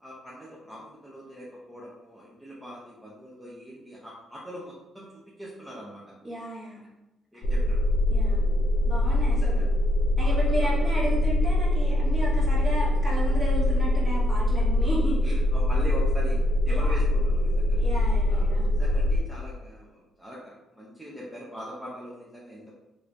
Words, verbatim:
ఆ పండగ ప్రాముఖ్యతలో తెలియకపోవడము, ఇంటిల పాది బంధువులతో ఏంటి ఆ ఆటలో మొత్తం చూపించేస్తున్నారనమాట. యాహ్! యాహ్! ఏం చెప్పారు? యాహ్! బాగున్నాయి అసలు. నిజంగా. నాకిప్పుడు మీరన్నీ అడుగుతుంటే నాకి అన్నీ ఒక్కసారిగా కళ్ళ ముందు కదులుతున్నట్టున్నాయి ఆ పాటలన్నీ. ఆహ్, మళ్ళీ ఒకసారి నెమరు యాహ్! వేసుకుంటున్నాం నిజంగా. యాహ్! ఆ! యాహ్! యాహ్! నిజంగండి చాలా గా చాలా క మంచిగా చెప్పారు. పాత పాటలు నిజంగా ఎంత